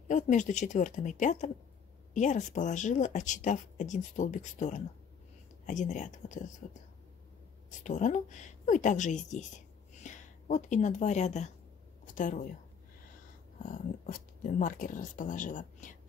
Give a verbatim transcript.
И вот между четвертым и пятым я расположила, отсчитав один столбик в сторону. Один ряд вот этот вот в сторону. Ну и также и здесь. Вот и на два ряда вторую маркер расположила.